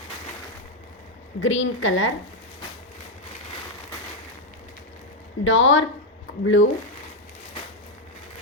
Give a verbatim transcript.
green color, dark blue,